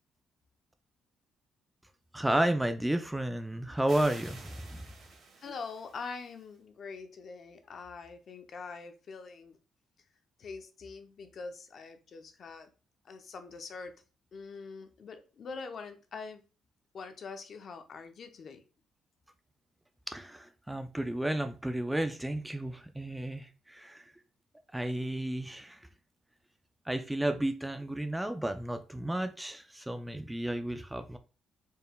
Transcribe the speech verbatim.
Hi, my dear friend. How are you? Hello, I'm great today. I think I'm feeling tasty because I've just had uh, some dessert. Mm, but but I wanted I wanted to ask you, how are you today? I'm pretty well. I'm pretty well. Thank you. Uh, I I feel a bit angry now, but not too much. So maybe I will have more.